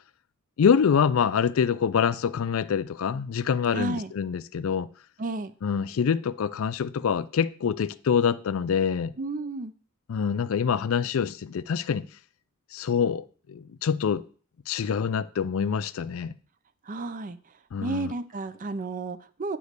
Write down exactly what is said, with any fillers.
夜は、ま、ある程度こうバランスを考えたりとか、時間があるんはい。でするんですけど、ええ。うん、昼とか間食とかは結構適当だったので、うーん。うん、なんか今話をしてて、確かにそう、ちょっと違うなって思いましたね。はい。ね、うん。なんかあの、もう